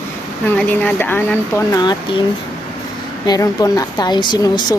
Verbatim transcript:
mga dinadaanan po natin. Meron po na tayo sinusunod.